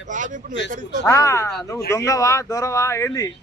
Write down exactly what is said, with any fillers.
నువ్వు దొంగవా దొరవా ఏంది?